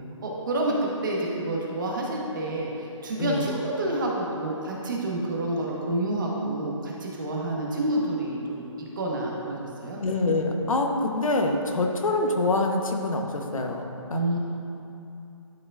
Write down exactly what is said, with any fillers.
어 그러면 그때 이제 그거 좋아하실 때 주변 네. 친구들하고 뭐 같이 좀 그런 거를 공유하고 같이 좋아하는 친구들이 좀 있거나 그러셨어요? 네. 아 근데 저처럼 좋아하는 친구는 없었어요. 그러니까 음.